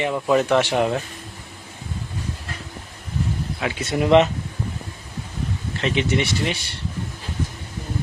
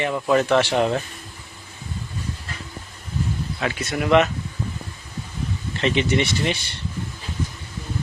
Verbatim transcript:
আবার পরে তো আসা হবে। আর কিছু নেবা খাইকের জিনিস টিনিস?